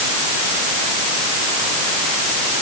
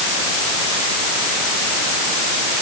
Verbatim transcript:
(no speech)